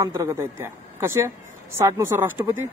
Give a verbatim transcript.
अंतर्गत आहेत त्या कशा साठ नुसार राष्ट्रपती